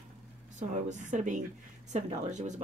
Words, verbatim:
So it was, instead of being seven dollars, it was about